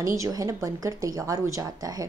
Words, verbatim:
पानी जो है ना बनकर तैयार हो जाता है।